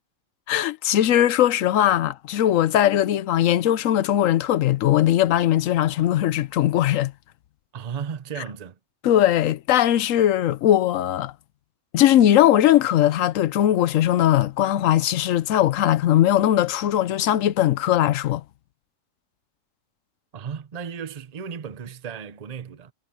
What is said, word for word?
其实说实话，就是我在这个地方研究生的中国人特别多，我的一个班里面基本上全部都是中国人。啊，这样子。对，但是我就是你让我认可的他对中国学生的关怀，其实在我看来可能没有那么的出众，就相比本科来说。啊，那也就是因为你本科是在国内读的。